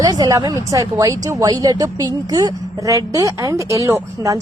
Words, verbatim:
Colours எல்லாமே mix ஆயிருக்கு. White, violet, pink, red and yellow. இந்த